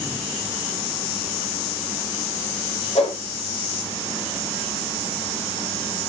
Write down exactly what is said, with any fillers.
(no speech)